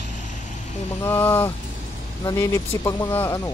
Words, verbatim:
May mga naninipsip ang mga ano.